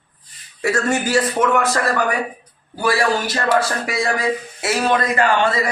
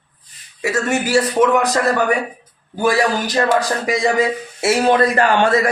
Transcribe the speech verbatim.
এটা তুমি BS four ভার্সানে পাবে, দু হাজার উনিশের ভার্সান পেয়ে যাবে। এই মডেলটা আমাদের কাছে